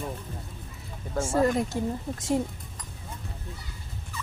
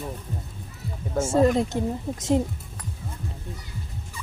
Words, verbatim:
ซื้ออะไรกินลูกชิ้น